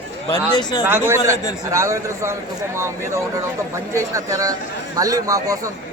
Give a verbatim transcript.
రాఘవేంద్ర రాఘవేంద్ర స్వామి కృప మా మీద ఉండడంతో బంద్ చేసిన తెర మళ్ళీ మా కోసం